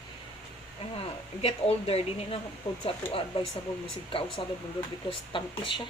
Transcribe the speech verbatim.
uh, get older, dili na po sa to advisable musig kausado mong good because tampis siya.